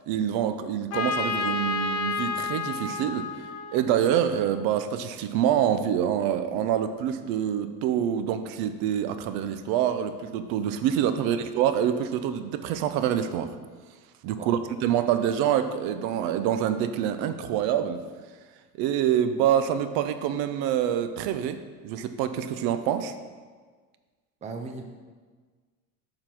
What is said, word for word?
Ils vont, ils commencent à vivre une vie très difficile. Et d'ailleurs, euh, bah, statistiquement, on, vit- on- on a le plus de taux d'anxiété à travers l'histoire, le plus de taux de suicide à travers l'histoire et le plus de taux de dépression à travers l'histoire. Du coup, la santé mentale des gens est est dans, est dans un déclin incroyable. Et bah, ça me paraît quand même euh, très vrai. Je sais pas qu'est-ce que tu en penses. Bah oui,